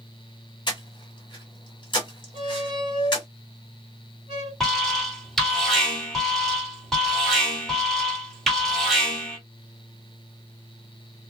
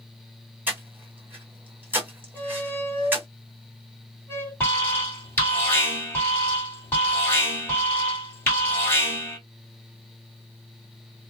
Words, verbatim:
(no speech)